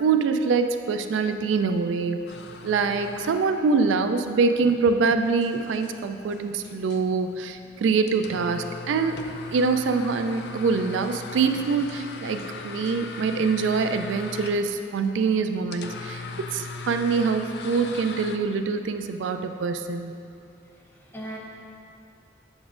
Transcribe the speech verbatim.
Food reflects personality in a way. Like someone who loves baking probably finds comfort in slow, creative tasks, and you know, someone who loves street food like me might enjoy adventurous, spontaneous moments. It's funny how food can tell you little things about a person. And